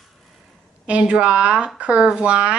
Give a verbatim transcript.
and draw curved lines.